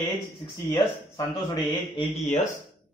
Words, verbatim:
Age sixty years, சந்தோஷோட age eighty years.